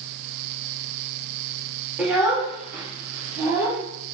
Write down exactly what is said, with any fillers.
Hello? Huh?